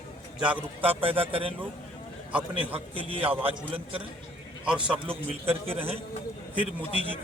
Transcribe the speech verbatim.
जागरूकता पैदा करें, लोग अपने हक के लिए आवाज़ बुलंद करें और सब लोग मिलकर के रहें। फिर मोदी जी